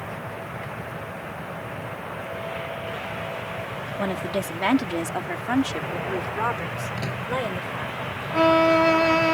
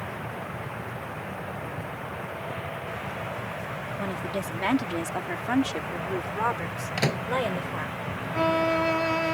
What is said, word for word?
One of the disadvantages of her friendship with Ruth Roberts lay in the fact